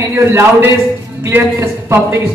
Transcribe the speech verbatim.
in your loudest, clearest public